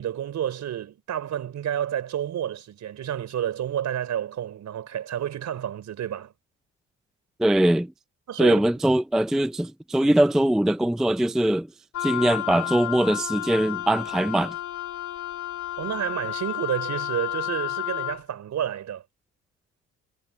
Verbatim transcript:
的工作是大部分应该要在周末的时间，就像你说的，周末大家才有空，然后开才会去看房子，对吧？对，所以我们周呃就是周周一到周五的工作就是尽量把周末的时间安排满。哦，那还蛮辛苦的，其实就是是跟人家反过来的。